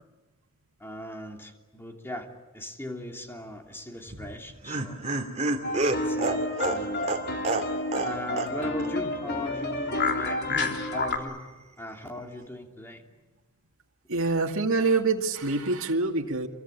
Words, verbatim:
and but yeah, it still is uh, it still is fresh. So that's something that I really love. And what about you? How are you doing today? How are you? Uh, how are you doing today? Yeah, I think a little bit sleepy too because